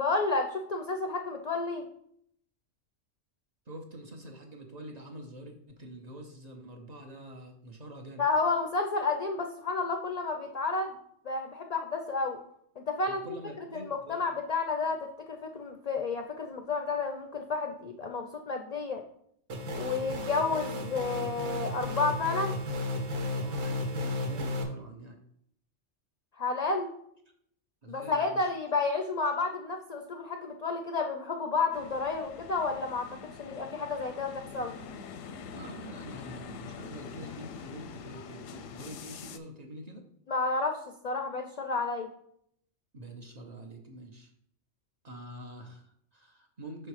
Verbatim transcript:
بقول لك شفت مسلسل الحاج متولي؟ شفت مسلسل الحاج متولي ده عمل ظاهرة الجواز من أربعة ده، نشرها لا جامد. هو مسلسل قديم بس سبحان الله كل ما بيتعرض ب- بحب احداثه قوي. انت أنا فعلا في كل ما فكرة يتعرض المجتمع اه. بتاعنا ده تفتكر فكر في يعني فكرة المجتمع بتاعنا ممكن الواحد يبقى مبسوط ماديا ويتجوز آه، أربعة فعلا حلال طبعا يعني. حلال. بس حلال يا باشا. هيقدر يبقى يعيشوا مع بعض بنفس اسلوب الحاج متولي كده يبقوا بيحبوا بعض وضرايب وكده، ولا ما اعتقدش ان يبقى في حاجة زي كده تحصل؟ يعني مش عايزة تروحي تروح تتجوزي كده وتعملي كده. ما اعرفش الصراحة، بعيد الشر عليا. بعد الشر عليك، ماشي. آه. ممكن.